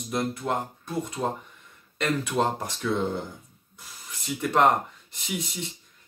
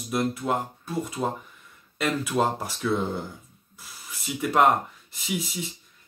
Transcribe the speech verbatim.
Donne-toi pour toi. Aime-toi parce que si t'es pas... Si, si,